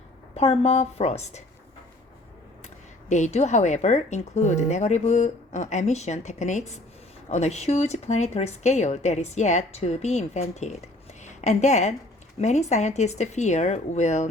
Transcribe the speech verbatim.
permafrost. They do, however, include negative uh, emission techniques on a huge planetary scale that is yet to be invented, and that many scientists fear will